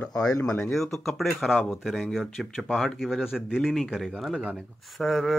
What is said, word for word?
Oil मलेंगे तो कपड़े ख़राब होते रहेंगे और चिपचिपाहट की वजह से दिल ही नहीं करेगा ना लगाने का। सर